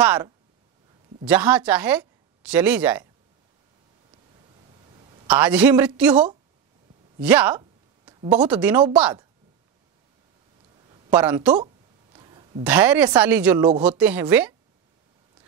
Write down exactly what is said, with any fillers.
car जहां चाहे चली जाए, आज ही मृत्यु हो या बहुत दिनों बाद, परंतु धैर्यशाली जो लोग होते हैं वे